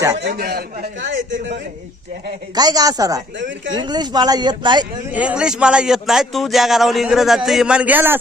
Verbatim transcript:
काय का सरा इंग्लिश मला येत नाही इंग्लिश मला येत नाही तू ज्या गावावर इंग्रजांचं इमान घ्यायला